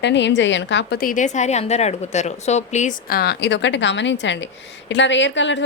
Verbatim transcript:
అని ఏం చేయను. కాకపోతే ఇదే శారీ అందరూ అడుగుతారు. సో ప్లీజ్ ఇదొకటి గమనించండి. ఇట్లా రేర్ కలర్స్